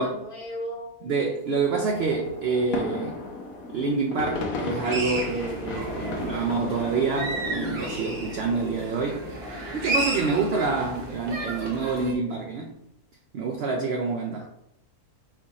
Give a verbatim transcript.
De, lo que pasa es que eh, Linkin Park es algo que, que lo he amado todavía y lo sigo escuchando el día de hoy. ¿Qué pasa? Que me gusta la, la, el nuevo Linkin Park, ¿eh? Me gusta la chica como canta.